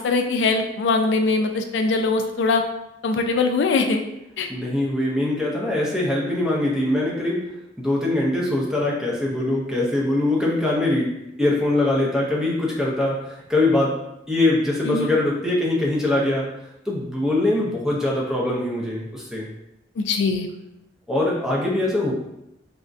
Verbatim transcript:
तरह की हेल्प माँगने में मतलब स्ट्रेंजर लोगों से थोड़ा कंफर्टेबल हुए? नहीं हुई, मेन क्या था ना, ऐसे हेल्प भी नहीं माँगी थी। मैंने करीब दो तीन घंटे सोचता रहा कैसे बोलूँ, कैसे बोलूँ? वो कभी कान में री ईयरफ़ोन लगा लेता, कभी कुछ करता, कभी बात ये जैसे बस वगैरह रुकती है कहीं, कहीं चला गया। तो बोलने में बहुत ज़्यादा प्रॉब्लम हुई मुझे उससे। जी। और आगे भी ऐसा हो